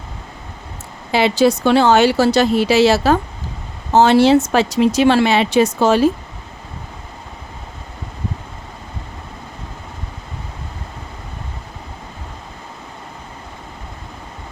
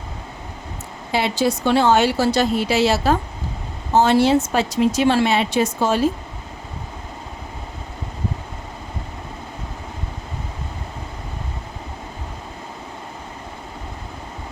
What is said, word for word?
Add చేసుకొని oil కొంచెం heat అయ్యాక ఆనియన్స్ పచ్చిమిర్చి మనం యాడ్ చేసుకోవాలి.